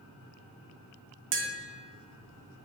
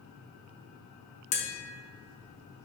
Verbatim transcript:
(no speech)